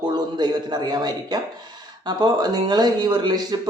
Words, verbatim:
ഉള്ളൂ എന്ന് ദൈവത്തിന് അറിയാമായിരിക്കാം. അപ്പോൾ നിങ്ങൾ ഈ ഒരു റിലേഷൻഷിപ്പ്